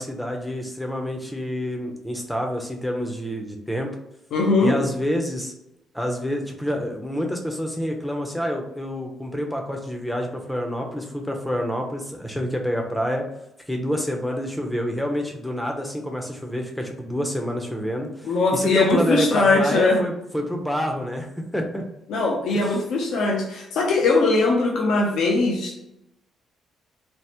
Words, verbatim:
cidade extremamente instável, assim, em termos de, de tempo. Uhum. E às vezes, às vezes, tipo, já, muitas pessoas assim, reclamam assim, ah, eu, eu comprei um pacote de viagem para Florianópolis, fui para Florianópolis achando que ia pegar praia, fiquei duas semanas e choveu. E realmente, do nada, assim, começa a chover, fica tipo duas semanas chovendo. Nossa, e, e é muito frustrante, praia, né? Foi, foi pro barro, né? Não, e é muito frustrante. Só que eu lembro que uma vez...